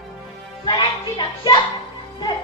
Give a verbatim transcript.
स्वराज्याची रक्षक